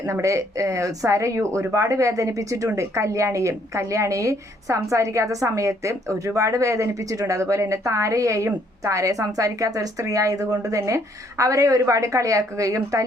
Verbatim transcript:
നമ്മുടെ സരയു ഒരുപാട് വേദനിപ്പിച്ചിട്ടുണ്ട് കല്യാണിയും. കല്യാണി സംസാരിക്കാത്ത സമയത്ത് ഒരുപാട് വേദനിപ്പിച്ചിട്ടുണ്ട്. അതുപോലെ തന്നെ താരയെയും, താരയെ സംസാരിക്കാത്ത ഒരു സ്ത്രീ ആയതുകൊണ്ട് തന്നെ അവരെ ഒരുപാട് കളിയാക്കുകയും